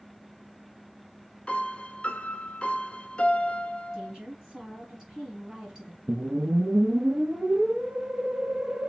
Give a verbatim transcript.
Danger, sorrow, and pain arrive to them.